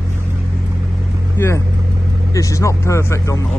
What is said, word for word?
Yeah, this is not perfect on, on